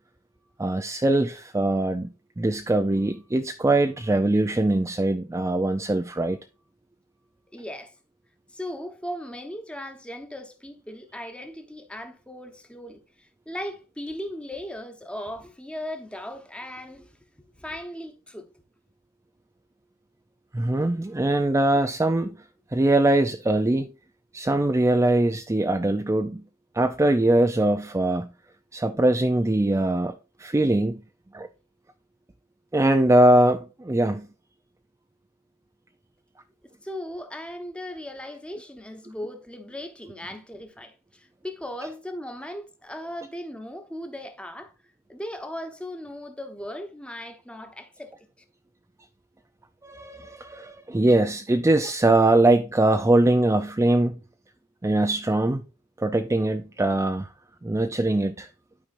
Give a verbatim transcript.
uh, self uh, discovery. It's quite revolution inside uh, oneself, right? Yes. So, for many transgender people, identity unfolds slowly, like peeling layers of fear, doubt, and finally truth. Mhm. And uh, some realize early, some realize the adulthood after years of uh, suppressing the uh, feeling. And uh, yeah, So, and the realization is both liberating and terrifying because the moment uh, they know who they are, they also know the world might not accept it. yes, it is uh, like uh, holding a flame in a storm, protecting it, uh, nurturing it.